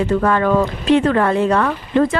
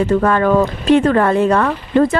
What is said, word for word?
သူကတော့ပြည်သူဓာလေးကလူ